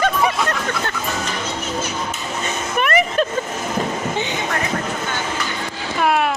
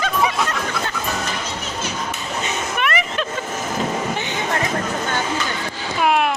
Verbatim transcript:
हाँ